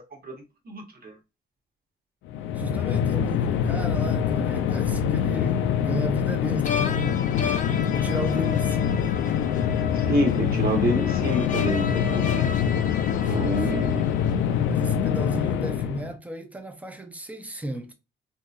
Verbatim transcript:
tá comprando um produto, né? Justamente, o cara lá, parece que ele ganha a vida dele. Tem que tirar o dele de cima. Sim, tem que tirar o dele de cima também. Esse pedalzinho do death metal aí tá na faixa de seiscentos.